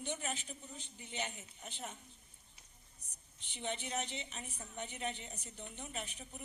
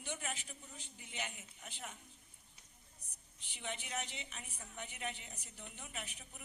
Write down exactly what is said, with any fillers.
दोन राष्ट्रपुरुष दिले आहेत अशा शिवाजीराजे आणि संभाजीराजे असे दोन दोन राष्ट्रपुरुष